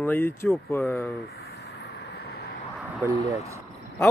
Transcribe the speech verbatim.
На YouTube, блять.